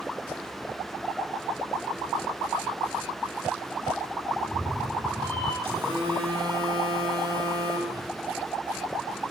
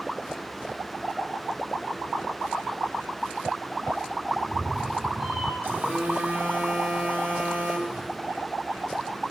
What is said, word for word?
(no speech)